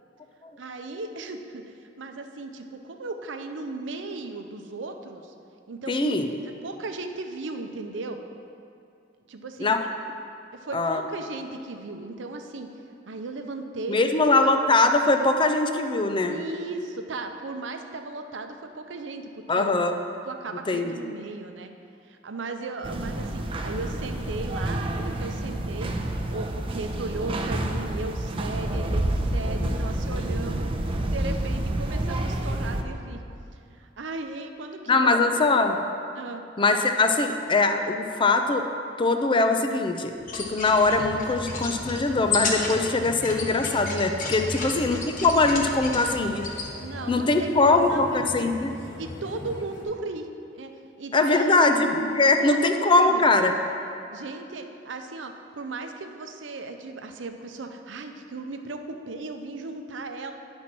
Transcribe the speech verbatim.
Aí, mas assim, tipo, como eu caí no meio dos outros, então Sim. pouca gente viu, entendeu? Tipo assim, Não. foi Ah. pouca gente que viu. Então, assim, aí eu levantei. Mesmo lá lotado, foi pouca gente que viu, né? Isso, tá. Por mais que tava lotado, foi pouca gente, porque Aham, tu acaba caindo no entendi. meio, né? Ah, Mas eu, mas assim, aí eu sentei lá, quando eu sentei, o Reto olhou pra mim, e eu sério, ele sério, nós se olhamos, de repente começamos a estourar de rir. Aí, quando que. Não, mas olha só. Ah, Mas, assim, é, o fato todo é o seguinte, tipo, na hora é muito cons- constrangedor, mas depois chega a ser engraçado, né? Porque, tipo assim, não tem como a gente contar sem rir. não, Não tem como não, contar sem rir. e todo mundo ri. É, e É verdade. É, não tem como, cara. Gente, assim, ó, por mais que você, é de- assim, a pessoa, ai, eu me preocupei, eu vim juntar ela.